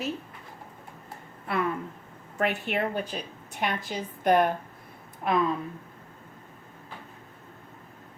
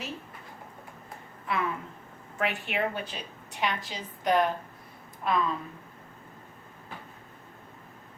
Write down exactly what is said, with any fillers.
um, right here, which attaches the um,